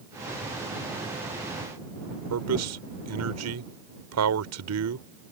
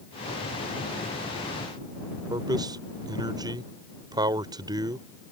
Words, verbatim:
Purpose, energy, power to do,